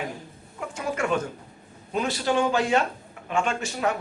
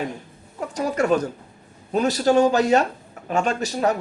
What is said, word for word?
কত চমৎকার ভজন। মনুষ্য জন্ম পাইয়া রাধাকৃষ্ণ